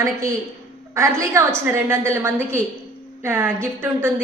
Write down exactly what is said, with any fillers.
మనకి అర్లీగా వచ్చిన రెండు వందల మందికి గిఫ్ట్ ఉంటుంది.